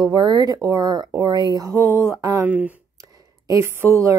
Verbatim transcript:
a word or or a whole um a fuller